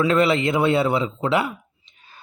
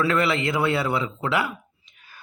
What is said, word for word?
రెండు వేల ఇరవై ఆరు వరకు కూడా